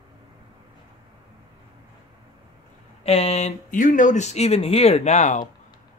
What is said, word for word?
And you notice even here now,